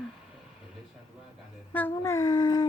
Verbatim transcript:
น้องนาย